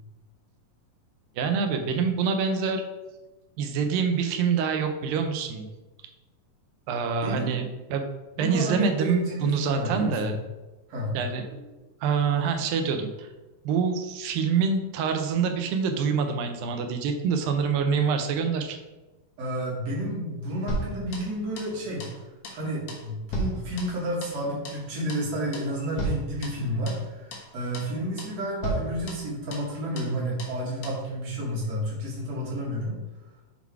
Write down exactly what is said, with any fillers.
Yani abi benim buna benzer izlediğim bir film daha yok biliyor musun? Aa, hani ya ben Bunu örnek izlemedim bunu verebilecek var mı zaten de mesela? Ha. yani aa, ha, şey diyordum. Bu filmin tarzında bir film de duymadım aynı zamanda diyecektim de sanırım örneğin varsa gönder. Ee, benim bunun hakkında bildiğim böyle şey, hani bu film kadar sabit bütçeli vesaire en azından renkli bir film var. Ee, filmin ismi galiba Emergency, tam hatırlamıyorum. Hani acil hat gibi bir şey olması lazım. Türkçesini tam hatırlamıyorum.